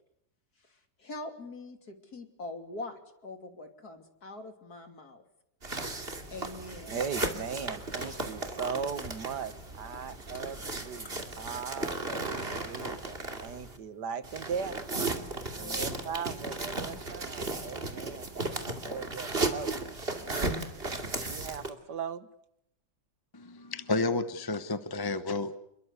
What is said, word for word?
Help me to keep a watch over what comes out of my mouth. Amen. Amen. Thank you so much. I agree. Hallelujah. Thank you. Life and death. Amen. Do you have a flow? Oh, yeah, I want to share something I had wrote.